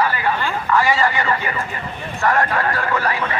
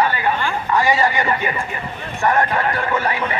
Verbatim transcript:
आगे जाके रुकिए, सारा ट्रैक्टर को लाइन में